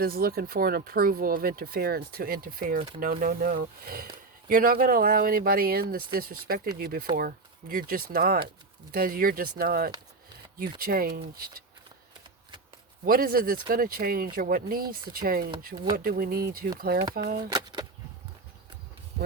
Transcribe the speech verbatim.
is looking for an approval of interference to interfere. No, no, no. You're not going to allow anybody in that's disrespected you before. You're just not. You're just not. You've changed. What is it that's going to change, or what needs to change? What do we need to clarify?